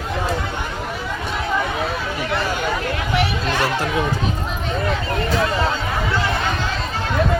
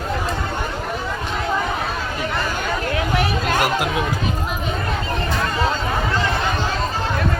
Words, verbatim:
ఇదంతా